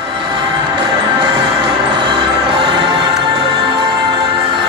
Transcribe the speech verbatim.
(no speech)